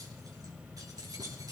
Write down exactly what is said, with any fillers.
(no speech)